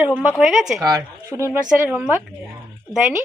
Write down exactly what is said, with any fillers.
Homework হয়ে গেছে? সুনীল স্যারের হোমওয়ার্ক দেয়নি?